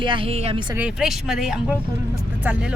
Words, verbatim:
आहे. आम्ही सगळे फ्रेशमध्ये आंघोळ करून मस्त चाललेलो